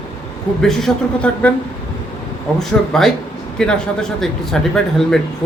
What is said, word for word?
খুব বেশি সতর্ক থাকবেন। অবশ্যই বাইক কেনার সাথে সাথে একটি সার্টিফাইড হেলমেট